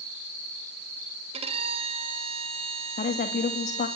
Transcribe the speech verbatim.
That is that beautiful spot.